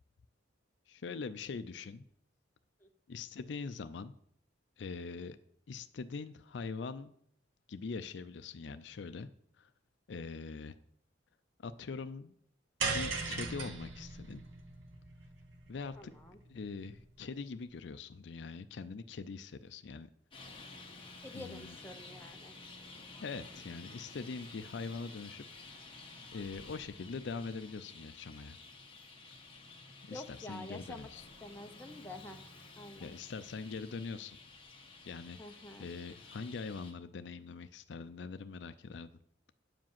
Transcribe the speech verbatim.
Şöyle bir şey düşün. İstediğin zaman eee, istediğin hayvan gibi yaşayabiliyorsun. Yani şöyle eee, atıyorum bir kedi olmak istedin ve artık Tamam. eee, kedi gibi görüyorsun dünyayı. Kendini kedi hissediyorsun. Yani Kediye dönüşüyorum yani. evet, yani istediğin bir hayvana dönüşüp eee, o şekilde devam edebiliyorsun yaşamaya. Yok ya, İstersen geri yaşamak dönüyorsun. istemezdim de. Heh, Ya aynen. istersen geri dönüyorsun. Yani Hı hı. eee, hangi hayvanları deneyimlemek isterdin? Neleri merak ederdin?